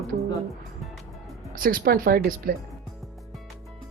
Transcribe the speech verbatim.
to six point five display.